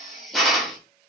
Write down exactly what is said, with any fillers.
(no speech)